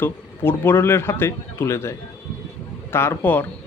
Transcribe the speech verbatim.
পূর্বরেলের হাতে তুলে দেয়। তারপর